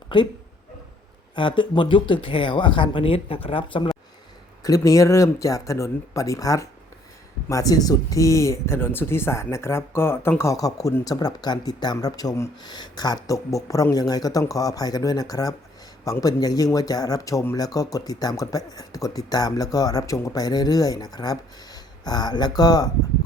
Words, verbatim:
คลิปหมดยุคตึกแถวอาคารพาณิชย์นะครับสำหรับคลิปนี้เริ่มจากถนนปฏิพัฒน์มาสิ้นสุดที่ถนนสุทธิสารนะครับก็ต้องขอขอบคุณสำหรับการติดตามรับชมขาดตกบกพร่องยังไงก็ต้องขออภัยกันด้วยนะครับหวังเป็นอย่างยิ่งว่าจะรับชมแล้วก็กดติดตามกันไปกดติดตามแล้วก็รับชมกันไปเรื่อยๆนะครับอ่าแล้วก็